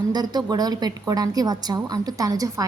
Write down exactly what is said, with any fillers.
అందరితో గొడవలు పెట్టుకోవడానికి వచ్చావు అంటూ తనుజ